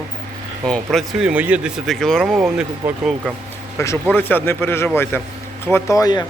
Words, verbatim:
О, працюємо, є десятикілограмова в них упаковка. Так що поросят не переживайте. Хватає,